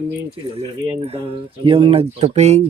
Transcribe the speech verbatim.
Yung nagtuping.